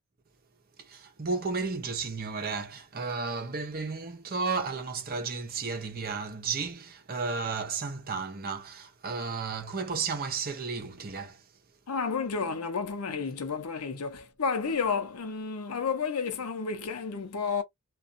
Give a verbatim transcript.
Buon pomeriggio signore, Eh, benvenuto alla nostra agenzia di viaggi, eh, Sant'Anna. Eh, come possiamo esserle utile? Ah, buongiorno, buon pomeriggio, buon pomeriggio. Guardi, io mm, avevo voglia di fare un weekend un po'.